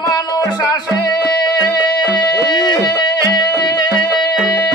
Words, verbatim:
মানুষ আসে